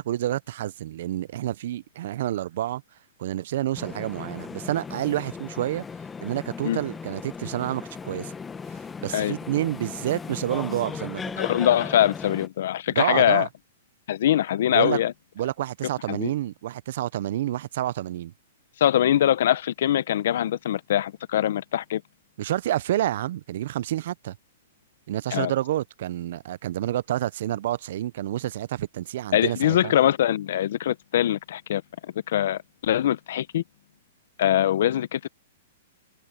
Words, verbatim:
كل دي درجات تحزن، لان احنا في احنا احنا الاربعه كنا نفسنا نوصل لحاجه معينه، بس انا اقل واحد فيهم شويه، ان انا مم. كتوتال كان نتيجتي في ثانويه عامه ما كانتش كويسه، بس في ايوه اتنين بالذات مستقبلهم ضاع بسبب اليوم ده. كلهم ضاعوا فعلا بسبب اليوم ده، على فكره ضاع حاجه ضاع. حزينه حزينه بقول قوي لك يعني. بقول لك واحد يوم حزين. تسعة وتمانين واحد تسعة وتمانين واحد سبعة وتمانين. تسعة وتمانين ده لو كان قفل كيمياء كان جاب هندسه مرتاح، هندسه القاهره مرتاح جدا. مش شرط يقفلها يا عم، كان يجيب خمسين حتى، الناس عشر اه درجات، كان كان زمان جاب تلاتة وتسعين اربعة وتسعين، كان وصل ساعتها في التنسيق يعني عندنا دي ساعتها. ذكرى مثلا، يعني ذكرى تستاهل انك تحكيها، يعني ذكرى لازم تتحكي. آه ولازم تتكتب